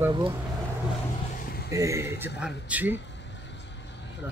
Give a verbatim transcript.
বাবু এই যে পার হচ্ছি